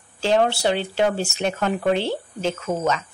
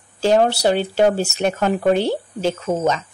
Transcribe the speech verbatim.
তেওঁৰ চৰিত্ৰ বিশ্লেষণ কৰি দেখুওৱা